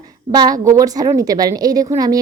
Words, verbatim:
বা গোবর সারও নিতে পারেন। এই দেখুন আমি